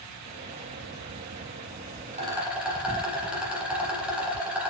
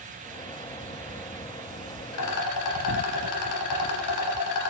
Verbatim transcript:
(no speech)